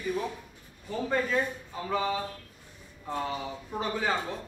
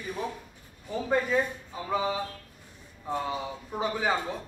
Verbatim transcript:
দিব হোম পেজে আমরা প্রোডাক্টগুলি আনবো